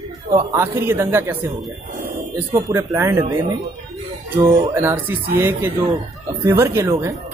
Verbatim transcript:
तो आखिर ये दंगा कैसे हो गया? इसको पूरे प्लान्ड वे में जो एन आर सी सी ए के जो फेवर के लोग हैं